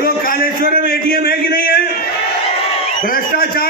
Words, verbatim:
Kaleshwaram ATM है कि नहीं है? भ्रष्टाचार